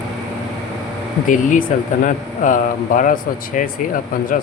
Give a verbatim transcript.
दिल्ली सल्तनत बारह सौ छः से अब पंद्रह